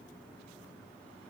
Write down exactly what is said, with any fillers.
(no speech)